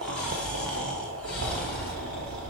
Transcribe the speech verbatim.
(no speech)